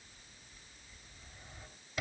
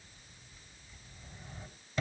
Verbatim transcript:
(no speech)